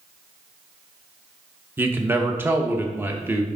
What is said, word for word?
You can never tell what it might do.